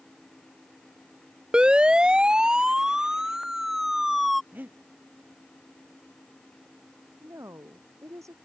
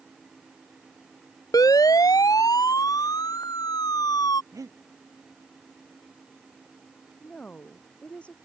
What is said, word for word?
No, it is a